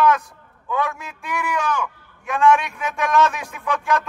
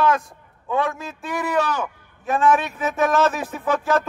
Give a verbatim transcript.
ορμητήριο για να ρίχνετε λάδι στη φωτιά του